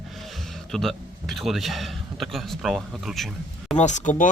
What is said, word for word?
туди підходить. Ось така справа, викручуємо. Сама скоба